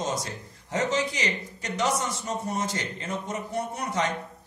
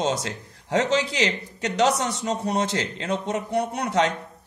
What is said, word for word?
હશે। હવે કોઈ કહે કે દસ અંશનો ખૂણો છે એનો પૂરક કોણ કોણ થાય